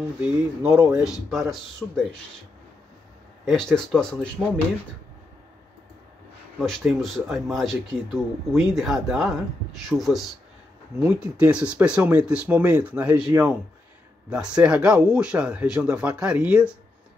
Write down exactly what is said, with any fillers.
de noroeste para sudeste. Esta é a situação neste momento. Nós temos a imagem aqui do Wind Radar, né? Chuvas muito intensas, especialmente nesse momento na região da Serra Gaúcha, região da Vacaria,